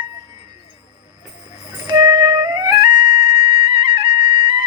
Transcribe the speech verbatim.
(no speech)